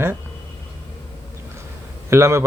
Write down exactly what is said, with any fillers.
எல்லாமே